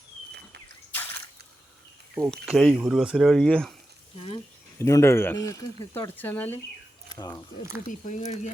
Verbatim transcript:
okay ഒരു കസേര കഴുകിയ ഇനിയുണ്ട് കഴുകാൻ തുടച്ചാൽ ആ ടീപ്പോയും കഴുകിയ